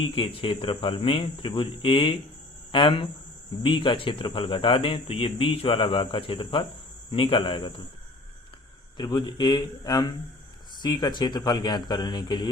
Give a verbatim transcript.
के क्षेत्रफल में त्रिभुज ए एम बी का क्षेत्रफल घटा दें तो ये बीच वाला भाग का क्षेत्रफल निकल आएगा। तो त्रिभुज ए एम सी का क्षेत्रफल ज्ञात करने के लिए